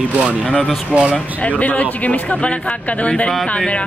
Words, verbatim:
I buoni. È andata a scuola? È veloce che mi scappa la cacca, devo andare in camera.